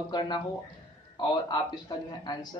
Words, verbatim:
करना हो और आप इसका जो है आंसर